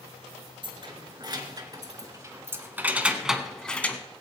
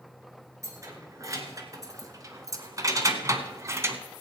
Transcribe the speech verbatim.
(no speech)